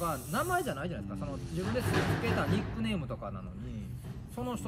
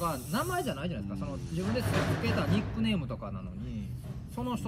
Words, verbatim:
名前じゃないじゃないですか。その自分でつけたニックネームとかなのに、その人